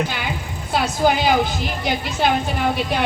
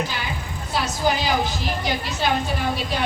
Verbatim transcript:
सासू आहे औशी. जगदीश रावांचं नाव घेते.